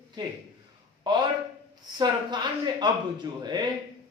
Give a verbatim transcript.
थे। और सरकार ने अब जो है